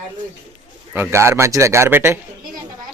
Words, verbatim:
గారి మంచిదా గారి పెట్టే